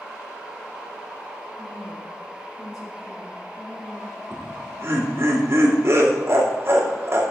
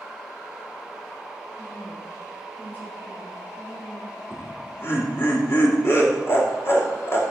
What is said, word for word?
Mm-hmm.